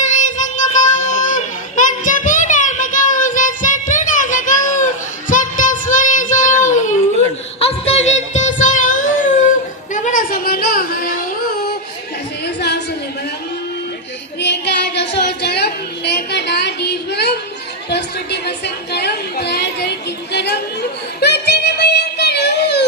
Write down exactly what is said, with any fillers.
ప్రస్తుతి వసంకరం ప్రజల కింకరం